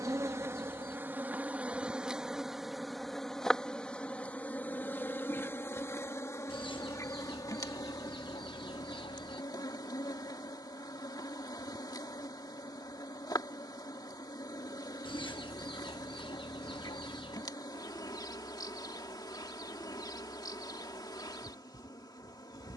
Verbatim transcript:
(no speech)